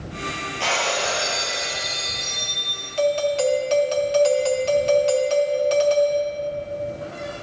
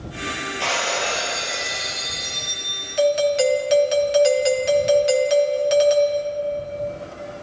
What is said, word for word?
(no speech)